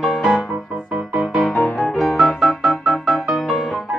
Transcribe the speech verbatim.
(no speech)